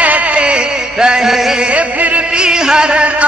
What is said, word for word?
कहते रहे फिर भी हर